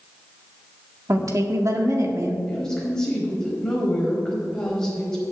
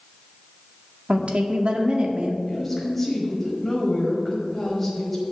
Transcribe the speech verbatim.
Oh, take me but a minute, ma'am. Just concede with it nowhere could palliate